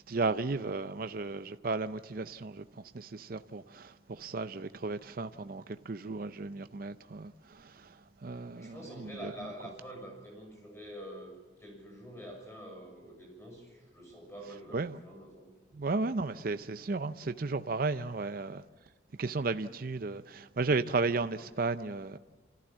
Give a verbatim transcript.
Si tu y arrives, euh, moi je n'ai pas la motivation, je pense, nécessaire pour, pour ça. Je vais crever de faim pendant quelques jours et je vais m'y remettre euh, Je pense euh, en vrai, la, immédiatement, la, la quoi. fin, elle va vraiment durer euh, quelques jours et après, euh, honnêtement, si je le sens pas, moi je vais Ouais, reprendre le lendemain. ouais, ouais, non, mais c'est c'est sûr, hein, c'est toujours pareil, hein, ouais, euh, une question d'habitude. euh. Moi j'avais travaillé en Espagne. euh,